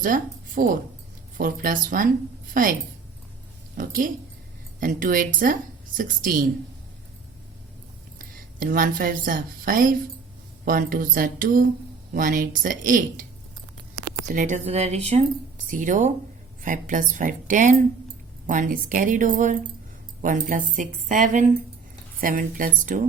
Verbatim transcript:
the four. four plus one, five. Okay. Then two eights are sixteen. Then one fives are five. one twos are two. one eights are eight. So let us do the addition. zero. five plus five, ten. one is carried over. one plus six, seven. seven plus two,